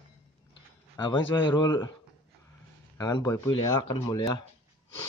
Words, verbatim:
à vâng cho roll hàng ăn bồi pui lẻ cân một lẻ